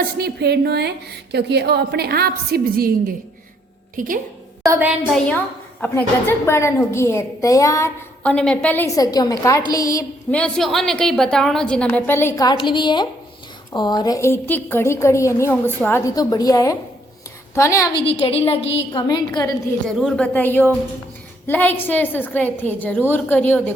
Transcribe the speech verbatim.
कुछ नहीं फेरना है क्योंकि वो अपने आप सिप जाएंगे। ठीक है, तो बहन भाइयों अपने गजक बनन होगी है तैयार और मैं पहले ही सक्यो मैं काट ली। मैं उसे अन्य कई बतावनो जिना मैं पहले ही काट ली है और इतनी कड़ी कड़ी है नहीं होंगे स्वाद ही तो बढ़िया है। थाने आ विधि केड़ी लगी कमेंट कर थे जरूर बताइयो, लाइक शेयर सब्सक्राइब थे जरूर करियो।